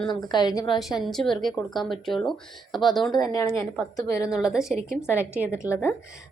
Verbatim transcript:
നമുക്ക് കഴിഞ്ഞ പ്രാവശ്യം അഞ്ച് പേർക്കേ കൊടുക്കാൻ പറ്റുള്ളൂ. അപ്പോൾ അതുകൊണ്ട് തന്നെയാണ് ഞാൻ പത്ത് പേരെന്നുള്ളത് ശരിക്കും സെലക്ട് ചെയ്തിട്ടുള്ളത്.